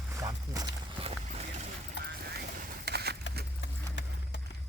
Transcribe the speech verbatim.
สามสิบ